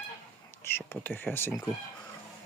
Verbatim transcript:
щоб потихесеньку